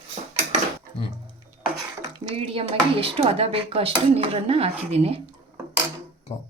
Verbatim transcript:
Medium ಆಗಿ ಎಷ್ಟು ಹದ ಬೇಕೋ ಅಷ್ಟು ನೀರನ್ನು ಹಾಕಿದ್ದೀನಿ.